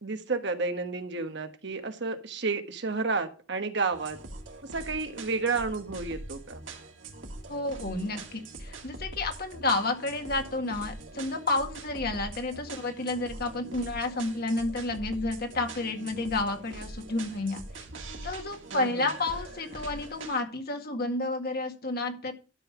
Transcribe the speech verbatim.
दिसतं का दैनंदिन जीवनात, की असं शे शहरात आणि गावात असा काही वेगळा अनुभव येतो का? हो, हो. नक्कीच. जसं की आपण गावाकडे जातो ना, समजा पाऊस जरी आला, तरी आता सुरुवातीला जर का आपण उन्हाळा संपल्यानंतर लगेच जर का त्या पिरियडमध्ये गावाकडे असू जून महिन्यात, तर जो हां, पहिला हां. पाऊस येतो आणि तो मातीचा सुगंध वगैरे असतो ना, तर